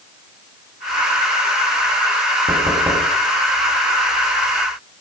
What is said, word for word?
(no speech)